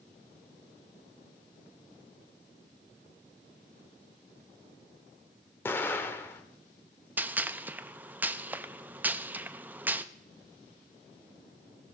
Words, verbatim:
(no speech)